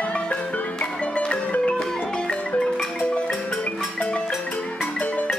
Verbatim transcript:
(no speech)